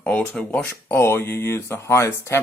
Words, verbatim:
auto wash, or you use the highest temperature